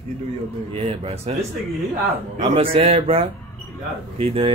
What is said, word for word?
You do your big. Yeah, bro. Son. This nigga, he got it, bro. I'm going to say it, bro. He got it, bro. He did.